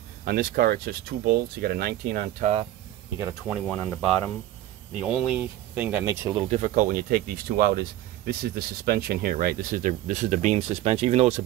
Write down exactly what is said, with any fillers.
On this car it's just two bolts. You got a nineteen on top, you got a twenty-one on the bottom. The only thing that makes it a little difficult when you take these two out is this is the suspension here, right? This is the this is the beam suspension. Even though it's a